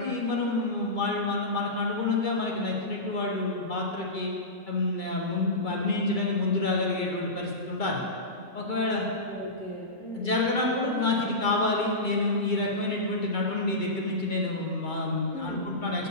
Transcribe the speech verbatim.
మనం వాళ్ళు మన మనకు అనుగుణంగా మనకి నచ్చినట్టు వాళ్ళు పాత్రకి హ్మ్, ఆహ్, ము అభినయించడానికి ముందు రాగలిగేటువంటి పరిస్థితి ఉండాలి. ఒకవేళ ఓకే. హ్మ్. జరగనప్పుడు నాకిది కావాలి. నేను ఈ రకమైనటువంటి నటుడిని నీ దగ్గర నుంచి నేను మా హ్మ్. అనుకుంటున్నాను.